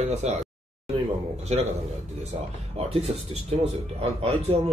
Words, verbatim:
がさ、今もう頭かなんかやっててさ、あ、テキサスって知ってますよと、あ、あいつはもう